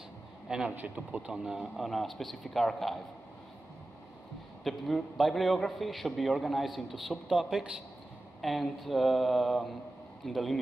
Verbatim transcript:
energy to put on a, on a specific archive. The bibliography should be organized into subtopics and um, in the limit